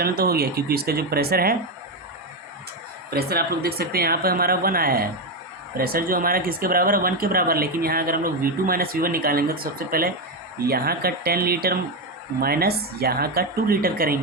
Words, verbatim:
तो हो गया क्योंकि इसका जो प्रेशर है, प्रेशर आप लोग देख सकते हैं यहाँ पर हमारा वन आया है। प्रेशर जो हमारा किसके बराबर है, वन के बराबर। लेकिन यहाँ अगर हम लोग we to minus we one निकालेंगे तो सबसे पहले यहाँ का टेन लीटर माइनस यहाँ का टू लीटर करेंगे।